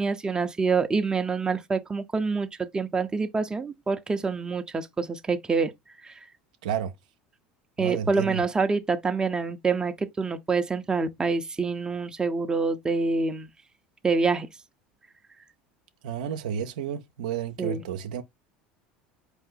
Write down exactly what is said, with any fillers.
planeación ha sido, y menos mal fue como con mucho tiempo de anticipación, porque son muchas cosas que hay que ver. Claro, no te Eh, por lo entiendo. menos ahorita también hay un tema de que tú no puedes entrar al país sin un seguro de, de viajes. Ah, no sabía eso yo. Voy a tener que ver Sí. todo ese tema.